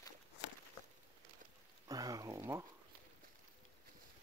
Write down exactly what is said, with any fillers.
Här har man.